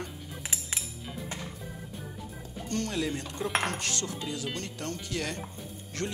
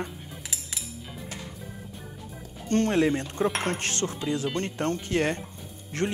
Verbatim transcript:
um elemento crocante surpresa bonitão que é